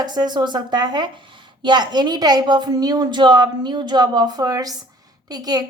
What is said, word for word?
success हो सकता है, या any type of new job, new job offers, ठीक है,